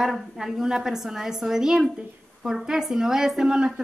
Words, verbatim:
alguna persona desobediente. ¿Por qué? Si no obedecemos a nuestros